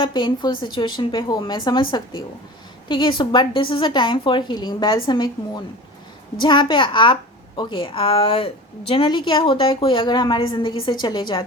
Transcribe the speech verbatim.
Painful situation पे हो, मैं समझ सकती हूँ, ठीक है। So but this is a time for healing, बैल्समिक moon, जहाँ पे आप ओके जनरली क्या होता है, कोई अगर हमारी ज़िंदगी से चले जाते